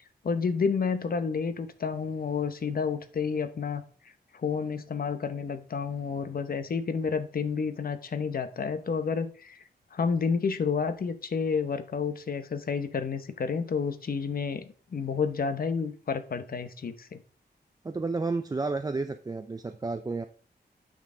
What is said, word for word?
और जिस दिन मैं थोड़ा लेट उठता हूँ और सीधा उठते ही अपना फ़ोन इस्तेमाल करने लगता हूँ और बस ऐसे ही फिर मेरा दिन भी इतना अच्छा नहीं जाता है। तो अगर हम दिन की शुरुआत ही अच्छे वर्कआउट से, एक्सरसाइज़ करने से करें तो उस चीज़ में बहुत ज़्यादा ही फ़र्क पड़ता है इस चीज़ से। हाँ, तो मतलब हम सुझाव ऐसा दे सकते हैं अपनी सरकार को या